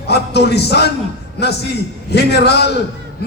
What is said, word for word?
at tulisan na si General